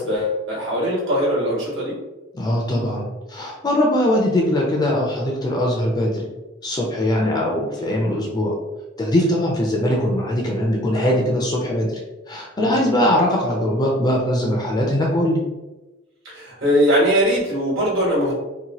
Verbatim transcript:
حوالين القاهرة للأنشطة دي؟ آه طبعًا، جرّب بقى وادي دجلة كده أو حديقة الأزهر بدري الصبح يعني أو في أيام الأسبوع، التجديف طبعًا في الزمالك والمعادي كمان بيكون هادي كده الصبح بدري، فلو عايز بقى أعرّفك على جروبات بقى تنظّم رحلات هناك قُل لي. آآ يعني يا ريت، وبرضه أنا